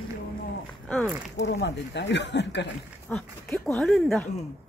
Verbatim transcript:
のところまでだいぶあるからね。あ、結構あるんだ。うん。